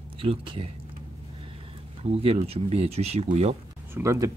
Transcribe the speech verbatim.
이렇게 두 개를 준비해 주시고요. 중간재